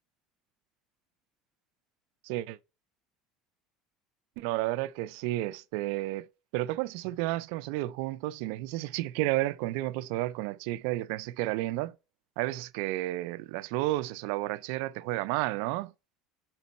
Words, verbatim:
Sí, no, la verdad que sí, este, pero ¿te acuerdas esa última vez que hemos salido juntos y me dijiste, esa chica quiere hablar contigo, me he puesto a hablar con la chica y yo pensé que era linda? Hay veces que las luces o la borrachera te juega mal, ¿no?